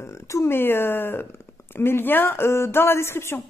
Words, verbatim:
tous mes, euh, mes liens euh, dans la description.